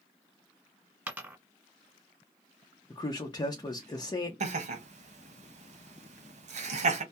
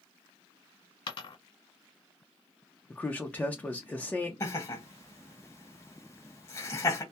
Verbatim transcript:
The crucial test was essay.